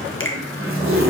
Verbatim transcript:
(no speech)